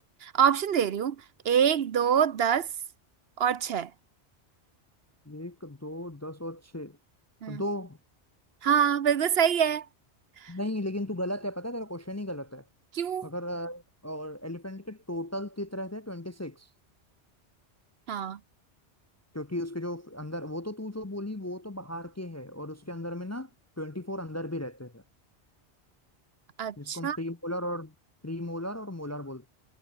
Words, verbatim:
Option दे रही हूँ। एक, दो, दस और छह। एक, दो, दस और छः। हम्म। दो। हाँ, बिल्कुल सही है। नहीं, लेकिन तू गलत है, पता है, तेरा क्वेश्चन ही गलत है। क्यों? अगर अ, और एलिफेंट के टोटल चित्र थे ट्वेंटी सिक्स। हाँ। क्योंकि उसके जो अंदर, वो तो तू जो बोली वो तो बाहर के है, और उसके अंदर में ना ट्वेंटी फोर अंदर भी रहते हैं, जिसको हम अच्छा। प्री मोलर और प्री मोलर और मोलर बोलते